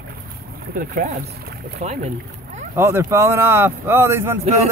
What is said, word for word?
Look at the crabs. They're climbing. Oh, they're falling off. Oh, these ones fell down.